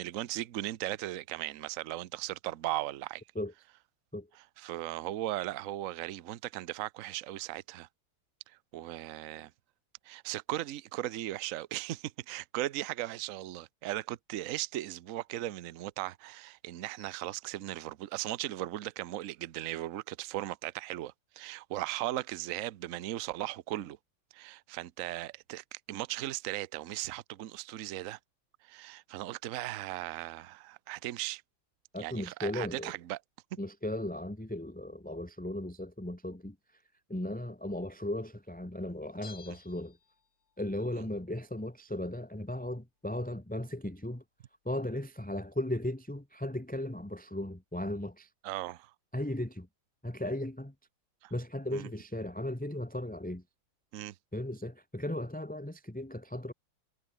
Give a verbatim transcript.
الاجوان تزيد جونين ثلاثه كمان مثلا لو انت خسرت اربعه ولا حاجه. بالظبط. بالظبط. فهو لا هو غريب، وانت كان دفاعك وحش قوي ساعتها. و بس الكرة دي الكرة دي وحشة قوي. الكرة دي حاجة وحشة والله. انا كنت عشت اسبوع كده من المتعة ان احنا خلاص كسبنا ليفربول. اصلا ماتش ليفربول ده كان مقلق جدا، لان ليفربول كانت الفورمة بتاعتها حلوة، وراح لك الذهاب بماني وصلاح وكله. فانت ت- الماتش خلص ثلاثة وميسي حط جون اسطوري زي ده. فانا قلت بقى هتمشي، عارف يعني المشكلة؟ هتضحك بقى. المشكلة اللي عندي في ال- مع برشلونة بالذات في الماتشات دي، ان انا او مع برشلونة بشكل عام، انا مع انا مع برشلونة، اللي هو مم. لما بيحصل ماتش شبه ده انا بقعد بقعد بمسك يوتيوب، بقعد الف على كل فيديو حد اتكلم عن برشلونة وعن الماتش. اه. اي فيديو، هتلاقي اي حد، مش حد ماشي مم. في الشارع عمل فيديو هتفرج عليه. مم. فاهم ازاي؟ فكان وقتها بقى ناس كتير كانت حاضرة